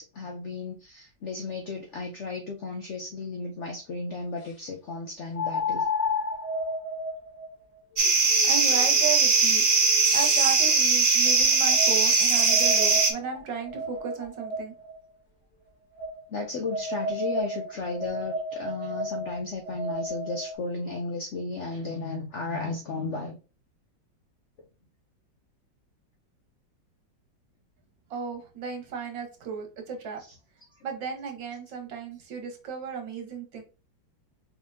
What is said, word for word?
have been decimated. I try to consciously limit my screen time, but it's a constant battle. I'm right there with you. I started le- leaving my phone in another room when I'm trying to focus on something. That's a good strategy. I should try that. Uh, sometimes I find myself just scrolling aimlessly and then an hour has gone by. Oh, the infinite scroll. It's a trap. But then again, sometimes you discover amazing things.